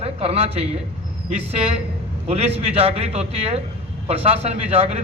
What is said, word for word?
करना चाहिए। इससे पुलिस भी जागृत होती है, प्रशासन भी जागृत